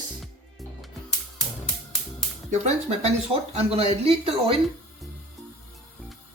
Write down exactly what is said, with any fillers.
Your friends, my pan is hot. I'm gonna add little oil.